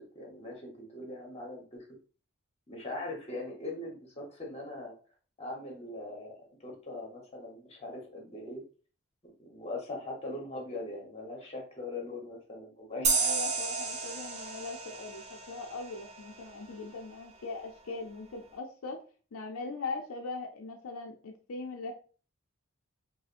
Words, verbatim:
يعني ماشي، انت بتقولي اهم حاجه اتبسط. مش عارف يعني ايه الانبساط في ان انا اعمل آه، تورته مثلا مش عارف قد ايه، واصلا حتى لونها ابيض يعني ملهاش شكل ولا لون مثلا لا مميز. لا صراحة انا شايفة ان لا تبقى شكلها ابيض، احنا ممكن عادي جدا نعمل فيها اشكال، ممكن اصلا نعملها شبه مثلا الثيم اللي